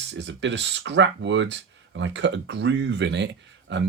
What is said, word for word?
is a bit of scrap wood, and I cut a groove in it, and